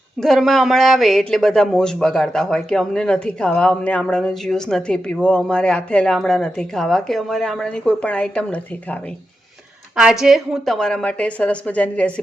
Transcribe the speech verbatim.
ઘરમાં આમળા આવે એટલે બધા મોજ બગાડતા હોય કે અમને નથી ખાવા, અમને આમળાનો જ્યુસ નથી પીવો, અમારે આથેલા આમળા નથી ખાવા કે અમારે આમળાની કોઈ પણ આઈટમ નથી ખાવી. આજે હું તમારા માટે સરસ મજાની રેસીપી